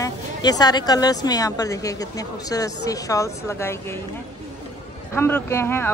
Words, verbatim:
ये सारे कलर्स में यहाँ पर देखिए कितने खूबसूरत सी शॉल्स लगाई गई हैं। हम रुके हैं